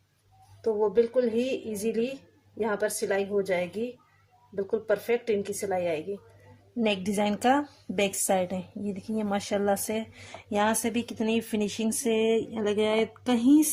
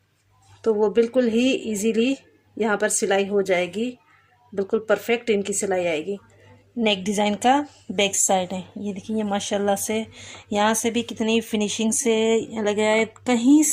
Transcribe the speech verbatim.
तो वो बिल्कुल ही इजीली यहाँ पर सिलाई हो जाएगी, बिल्कुल परफेक्ट इनकी सिलाई आएगी। नेक डिज़ाइन का बैक साइड है, ये देखिए, ये माशाल्लाह से यहाँ से भी कितनी फिनिशिंग से लगा है, कहीं